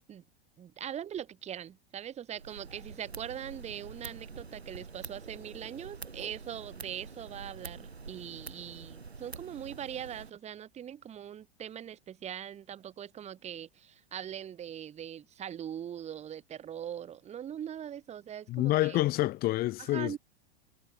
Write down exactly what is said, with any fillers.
hablan de lo que quieran, ¿sabes? O sea, como que si se acuerdan de una anécdota que les pasó hace mil años, eso, de eso va a hablar. Y, y son como muy variadas, o sea, no tienen como un tema en especial, tampoco es como que hablen de, de salud o de terror, o, no, no, nada de eso, o sea, es como No hay que, concepto, es, ajá, es